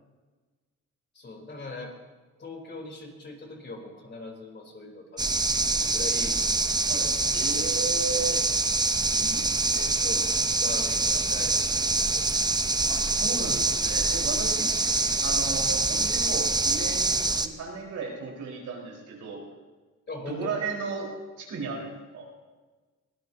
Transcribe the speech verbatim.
そう、だから東京に出張行った時はもう必ずまあそういうのを食べるぐらい。さんねんぐらい東京にいたんですけど、どこら辺の地区にあるんですか？